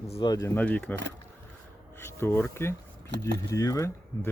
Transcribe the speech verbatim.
Ззаді на вікнах шторки, підігріви.